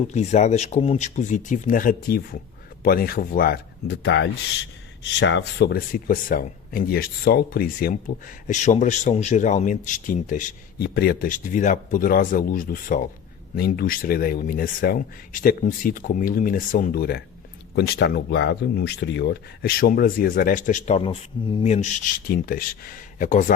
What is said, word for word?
utilizadas como um dispositivo narrativo. Podem revelar detalhes-chave sobre a situação. Em dias de sol, por exemplo, as sombras são geralmente distintas e pretas devido à poderosa luz do sol. Na indústria da iluminação, isto é conhecido como iluminação dura. Quando está nublado, no exterior, as sombras e as arestas tornam-se menos distintas. A causal